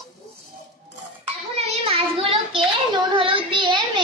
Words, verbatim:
এখন আমি মাছগুলোকে নুন হলুদ দিয়ে